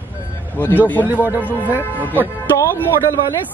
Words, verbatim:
जो fully water proof है और टॉप मॉडल वाले